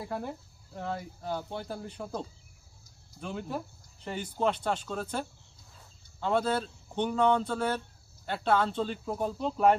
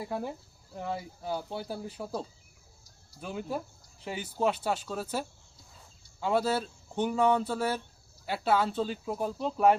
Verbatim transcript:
এখানে পঁয়তাল্লিশ শতক জমিতে সে স্কোয়াশ চাষ করেছে। আমাদের খুলনা অঞ্চলের একটা আঞ্চলিক প্রকল্প ক্লাইমেট